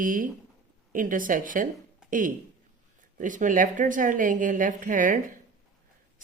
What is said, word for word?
E intersection E। तो इसमें left hand side लेंगे, लेफ्ट हैंड